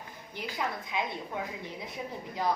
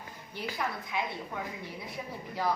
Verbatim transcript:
您上的彩礼或者是您的身份比较